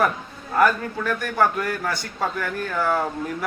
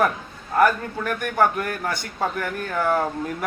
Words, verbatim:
आज मी पुण्यातही पाहतोय, नाशिक पाहतोय आणि